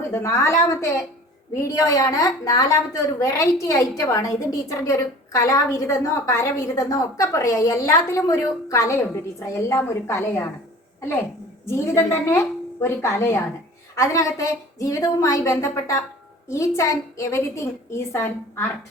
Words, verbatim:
ഇത് നാലാമത്തെ വീഡിയോയാണ്. നാലാമത്തെ ഒരു വെറൈറ്റി ഐറ്റമാണ്. ഇത് ടീച്ചറിൻ്റെ ഒരു കലാവിരുതെന്നോ കരവിരുതെന്നോ ഒക്കെ പറയാം. എല്ലാത്തിലും ഒരു കലയുണ്ട് ടീച്ചർ, എല്ലാം ഒരു കലയാണ് അല്ലേ? ജീവിതം തന്നെ ഒരു കലയാണ്. അതിനകത്തെ ജീവിതവുമായി ബന്ധപ്പെട്ട each and everything is an art.